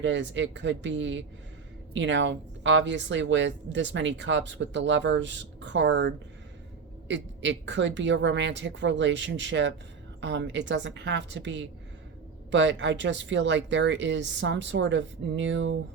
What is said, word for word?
it is. It could be, you know, obviously with this many cups, with the Lovers card, it, it could be a romantic relationship. Um, it doesn't have to be. But I just feel like there is some sort of new